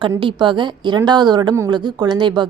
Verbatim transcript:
கண்டிப்பாக இரண்டாவது வருடம் உங்களுக்கு குழந்தை பாக்கியம்